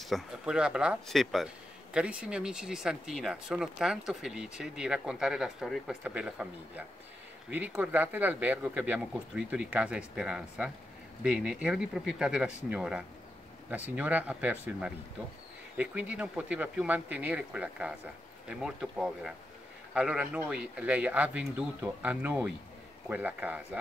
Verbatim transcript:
Puoi parlare? Sì, padre. Carissimi amici di Santina, sono tanto felice di raccontare la storia di questa bella famiglia. Vi ricordate l'albergo che abbiamo costruito di Casa Esperanza? Bene, era di proprietà della signora. La signora ha perso il marito e quindi non poteva più mantenere quella casa, è molto povera. Allora noi, lei ha venduto a noi quella casa